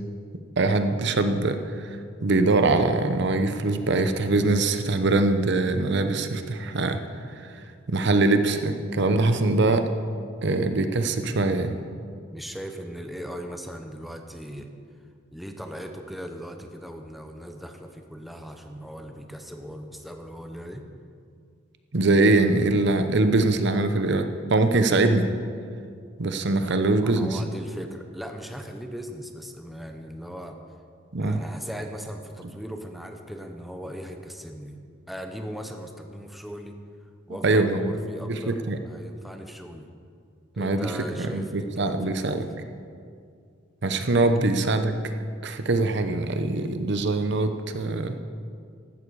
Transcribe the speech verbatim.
أي حد شاب بيدور على إن هو يجيب فلوس بقى، يفتح بيزنس، يفتح براند ملابس، يفتح محل لبس، الكلام ده حاسس إن ده آه، بيكسب شوية يعني. مش شايف ان الاي اي مثلا دلوقتي ليه طلعته كده دلوقتي كده، والن- والناس داخله فيه كلها عشان هو اللي بيكسب، هو المستقبل، هو اللي يعني. زي إيه يعني؟ إيه ال- إيه البيزنس اللي عمله في ال إيه آي؟ هو ممكن يساعدني بس ما خلوش ما هو بيزنس. دي الفكره، لا مش هخليه بيزنس، بس يعني اللي هو انا مم. هساعد مثلا في تطويره، فانا عارف كده ان هو ايه هيكسبني، اجيبه مثلا واستخدمه في شغلي وافضل اطور أيوه، فيه دي اكتر، الفكرة. هينفعني في شغلي. ما هي دي انت الفكرة، شايف ايه بيساعد بالظبط؟ بيساعدك. أنا شايف إن هو بيساعدك في كذا حاجة، يعني ديزاينات،